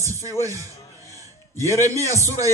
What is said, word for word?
Sifiwe. Yeremia sura